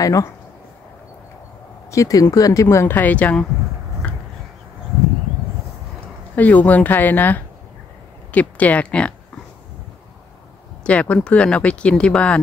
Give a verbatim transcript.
เนาะคิดถึงเพื่อนที่เมืองไทยจังถ้าอยู่เมืองไทยนะเก็บแจกเนี่ยแจกเพื่อนๆเอาไปกินที่บ้าน